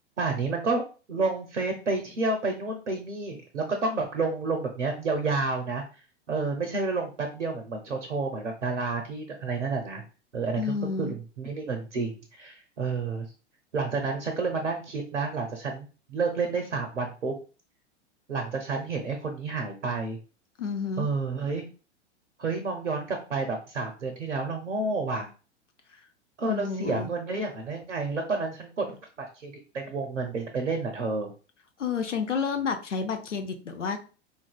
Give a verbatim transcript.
ป่านนี้มันก็ลงเฟซไปเที่ยวไปนู่นไปนี่แล้วก็ต้องแบบลงลงแบบเนี้ยยาวๆนะเออไม่ใช่ว่าลงแป๊บเดียวเหมือนเหมือนโชว์โชว์เหมือนแบบดาราที่อะไรนั่นแหละนะเอออันนั้นก็ก็คือมไม่มีเงินจริงเออหลังจากนั้นฉันก็เลยมานั่งคิดนะหลังจากฉันเลิกเล่นได้สามวันปุ๊บหลังจากฉันเห็นไอ้คนนี้หายไปอือฮึเออเฮ้ยเฮ้ยมองย้อนกลับไปแบบสามเดือนที่แล้วเราโง่ว่ะ เออเราเสียเงินได้อย่างนั้นได้ไงแล้วตอนนั้นฉันกดบัตรเครดิตเต็มวงเงินไปไปเล่นน่ะเธอเออฉันก็เริ่มแบบใช้บัตรเครดิตแบบว่า